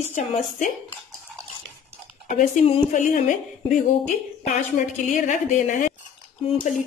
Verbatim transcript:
इस चम्मच से। अब ऐसी मूंगफली हमें भिगो के पांच मिनट के लिए रख देना है। मूंगफली